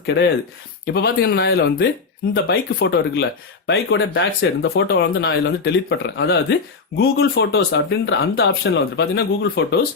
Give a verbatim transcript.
கிடையாது. இப்போ பார்த்தீங்கன்னா நான் இதில் வந்து இந்த பைக் ஃபோட்டோ இருக்குல்ல, பைக்கோட பேக் சைடு இந்த ஃபோட்டோவை வந்து நான் இதில் வந்து டெலிட் பண்ணுறேன். அதாவது கூகுள் ஃபோட்டோஸ் அப்படின்ற அந்த ஆப்ஷனில் வந்து பார்த்தீங்கன்னா கூகுள் ஃபோட்டோஸ்